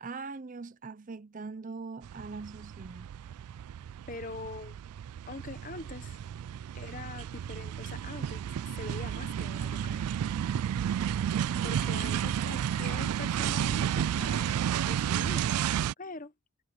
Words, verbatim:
años afectando a la sociedad. Pero aunque antes era diferente, o sea, antes se veía más que ahora, porque antes cualquier persona, pero